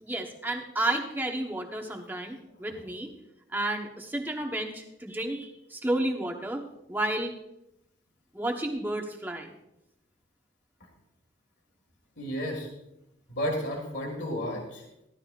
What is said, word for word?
Yes, and I carry water sometime with me and sit on a bench to drink slowly water while watching birds fly. Yes, birds are fun to watch.